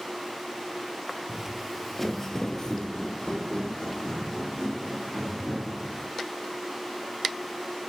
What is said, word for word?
(no speech)